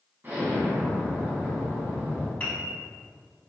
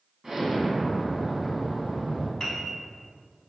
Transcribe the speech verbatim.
(no speech)